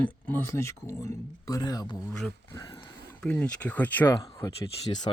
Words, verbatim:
Масличку бере або вже пильнички, хоча хоча всі самі.